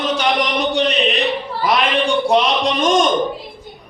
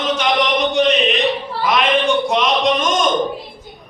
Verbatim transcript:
తాను అమ్ముకుని ఆయనకు కోపము